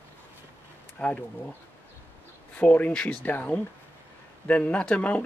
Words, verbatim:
I don't know, four inches down, then that amount